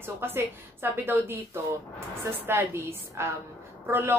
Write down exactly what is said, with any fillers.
So, kasi sabi daw dito sa studies, um, prolonged